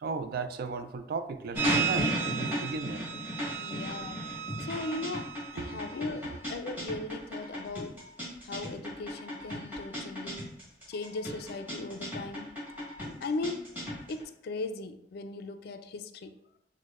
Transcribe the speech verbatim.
Oh, that's a wonderful topic. Let's begin. Let's begin then. Yeah. So, you know, have you ever really thought about how education can totally change a society over time? I mean, it's crazy when you look at history.